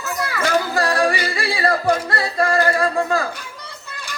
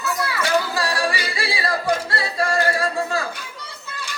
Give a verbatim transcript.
நம்ம வீதியில பொண்ணு காரகம்மா